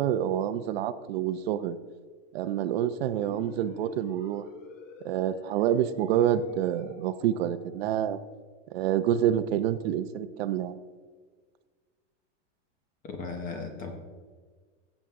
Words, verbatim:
هو رمز العقل والظاهر، أما الأنثى هي رمز الباطن والروح. آه، فحواء مش مجرد آه، رفيقة، لكنها آه، جزء من كينونة الإنسان الكاملة يعني. و- طب